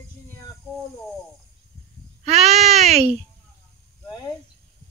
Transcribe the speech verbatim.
Hai.